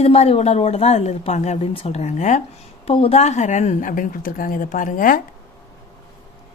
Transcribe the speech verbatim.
இது மாதிரி உணர்வோடு தான் அதில் இருப்பாங்க அப்படின்னு சொல்கிறாங்க. இப்போ உதாகரன் அப்படின்னு கொடுத்துருக்காங்க, இதை பாருங்கள்.